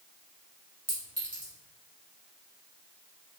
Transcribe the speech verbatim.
(no speech)